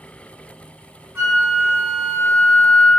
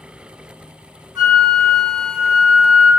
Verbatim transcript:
(no speech)